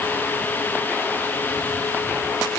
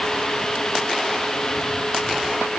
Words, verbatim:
(no speech)